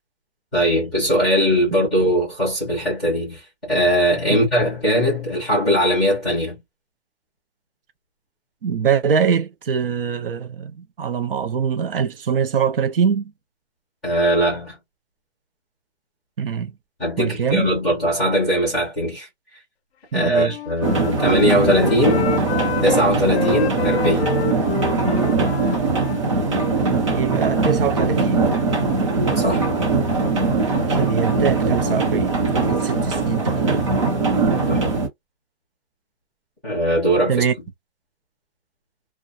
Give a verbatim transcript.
طيب سؤال برضو خاص بالحتة دي. آه، امتى كانت الحرب العالمية الثانية؟ بدأت آه، على ما أظن ألف وتسعمية وسبعة وتلاتين. آه لا. مم. هديك أمال كام؟ اختيارات برضو هساعدك زي ما ساعدتني. آه ماشي. آه، تمانية وتلاتين، تسعة وتلاتين، أربعين. يبقى تسعة وتلاتين، صح. عشان هي انتهت خمسة وأربعين، فضلت ست سنين تقريبا. آه، دورك في تمام. السؤال.